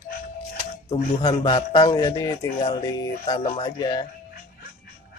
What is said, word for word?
tumbuhan batang, jadi tinggal ditanam aja.